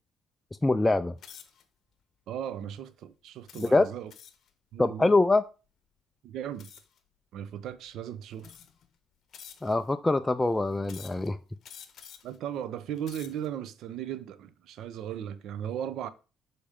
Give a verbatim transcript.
اسمه اللعبة. اه انا شفته شفته بجد؟ باجزائه. طب مم. حلو بقى. جامد. ما يفوتكش، لازم تشوفه. افكر اتابعه بأمانة يعني. انت بقى ده في جزء جديد انا مستنيه جدا، مش عايز اقول لك، يعني هو اربع